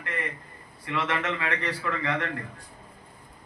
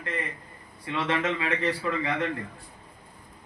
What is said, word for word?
అంటే శిలువ దండలు మెడకేసుకోవడం కాదండి.